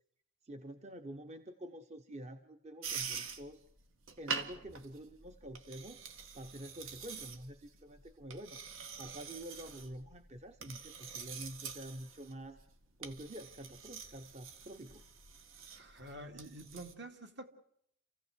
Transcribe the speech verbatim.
Si de pronto en algún momento como sociedad nos vemos envueltos en algo que nosotros mismos causemos, va a tener consecuencias. No es simplemente como, bueno, apaga y vuelva, volvamos a empezar, sino que posiblemente sea mucho más, como tú decías, catastrófico. Ah, y, y planteas esta